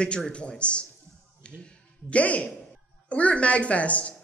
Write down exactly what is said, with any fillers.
victory points. Mm-hmm. Game. We were at MagFest.